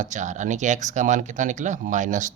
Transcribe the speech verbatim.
चार, यानी कि एक्स का मान कितना निकला माइनस